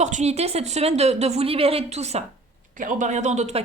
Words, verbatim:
opportunité cette semaine de, de vous libérer de tout ça. En regardant d'autres